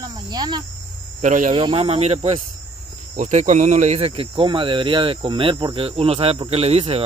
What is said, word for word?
la mañana. Pero ya veo, mamá, mire pues, usted cuando uno le dice que coma debería de comer, porque uno sabe por qué le dice, ¿verdad?